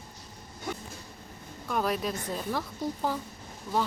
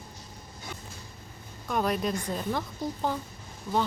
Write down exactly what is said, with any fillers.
Кава йде в зернах, пупа.